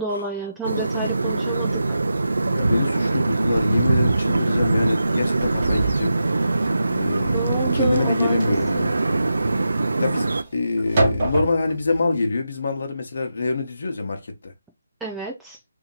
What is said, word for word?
olay ya. Tam detaylı konuşamadık. Beni suçlu buldular. Yemin ederim çıldıracağım yani. Gerçekten kafayı yiyeceğim. Ne oldu? Olay nasıl? Ya biz e, normal hani bize mal geliyor. Biz malları mesela reyonu diziyoruz ya markette. Evet.